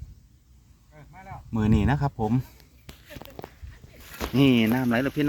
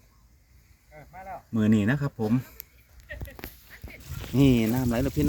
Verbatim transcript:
มือนี่นะครับผมนี่น้ำไหลแล้วพี่